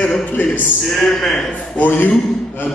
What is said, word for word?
Please. Amen. For you.